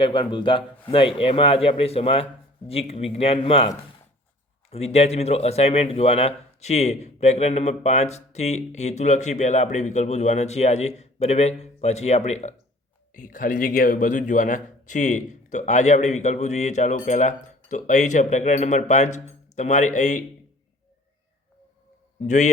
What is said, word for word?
કરવાનું ભૂલતા નહીં. એમાં આજે આપણે સામાજિક વિજ્ઞાનમાં વિદ્યાર્થી મિત્રો અસાઇનમેન્ટ જોવાના છીએ. પ્રકરણ નંબર પાંચથી હેતુલક્ષી પહેલાં આપણે વિકલ્પો જોવાના છીએ આજે, બરાબર. પછી આપણે ખાલી જગ્યા બધું જ જોવાના છીએ. તો આજે આપણે વિકલ્પો જોઈએ. ચાલો પહેલાં તો અહીં છે પ્રકરણ નંબર પાંચ. તમારે અહીં જોઈએ